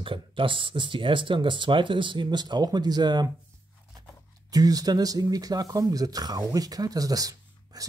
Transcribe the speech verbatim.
können. Das ist die erste. Und das zweite ist, ihr müsst auch mit dieser Düsternis irgendwie klarkommen, diese Traurigkeit. Also das